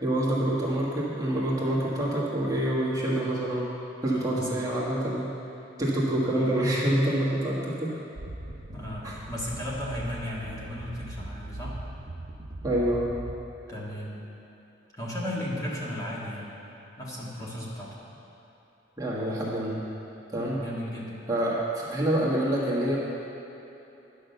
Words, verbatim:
أيوه قصدك المؤتمر ك المؤتمر بتاعتك وإيه ويشيلها مثلًا الناس بتقعد تسيّح على التيك توك والكلام ده مش المؤتمر بتاع التيك توك. آه، بس الكلام ده هيبان يعني هتعمل له detection عادي صح؟ أيوه. تمام. هو شبه الencryption العادي يعني، نفس الprocess بتاعته. يعني إلى حدٍ ما، تمام. جميل جدًا. ف فهنا بقى بيقول لك إن هي